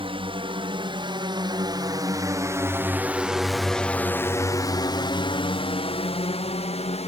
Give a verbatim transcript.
(no speech)